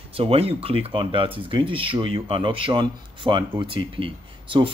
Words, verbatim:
So when you click on that, it's going to show you an option for an O T P. So